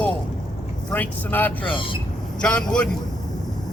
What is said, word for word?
Frank Sinatra, John Wooden.